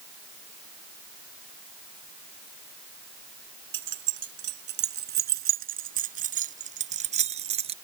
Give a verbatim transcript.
(no speech)